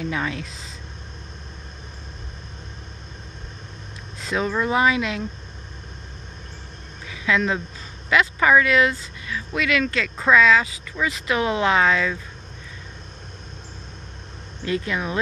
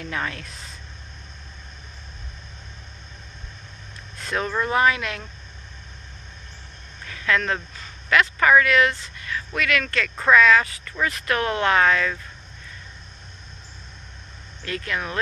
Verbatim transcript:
Nice. Silver lining. And the best part is we didn't get crashed. We're still alive. You can live